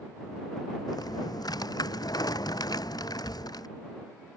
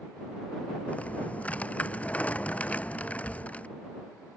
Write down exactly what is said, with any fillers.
(no speech)